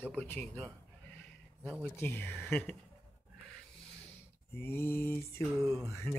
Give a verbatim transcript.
Double chin, não? Double chin. Isso.